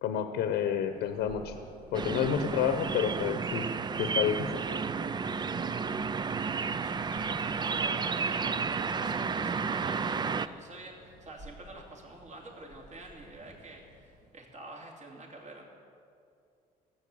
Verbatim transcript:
como que de pensar mucho, porque no es mucho trabajo, pero pues sí, sí está difícil. Yo no sabía, o sea, siempre nos las pasamos jugando, pero yo no tenía ni idea de que estabas estudiando una carrera.